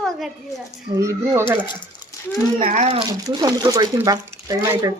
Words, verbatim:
ಇಬ್ರು ಹೋಗಲ್ಲ. ನಾನು ಜ್ಯೂಸ್ ಒಂದ್ಬಿಟ್ಟು ಹೋಗ್ತೀನಿ ಬಾ, ಟೈಮ್ ಆಯ್ತು.